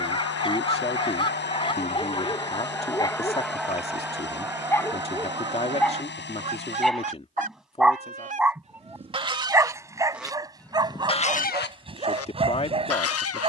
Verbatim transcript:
who it shall be, whom he would have to offer sacrifices to him, and to have the direction of matters of religion, for it is as should deprive God of the